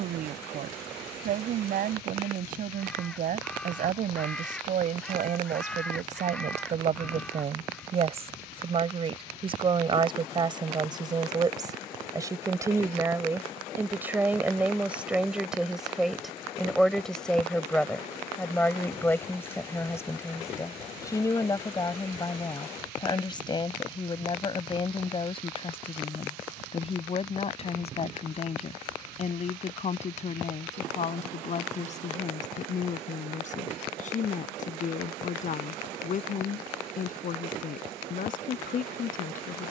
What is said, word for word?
equally, of course, saving men, women, and children from death, as other men destroy and kill animals for the excitement, the love of the thing. Yes, said Marguerite, whose glowing eyes were fastened on Suzanne's lips, as she continued merrily, in betraying a nameless stranger to his fate, in order to save her brother, had Marguerite Blakeney sent her husband to his death. She knew enough about him by now to understand that he would never abandon those who trusted in him, that he would not turn his back from danger, and leave the Comte de Tournay to fall into the bloodthirsty hands that knew of no mercy. She meant to do or die with him and for his sake. Thus complete contempt for his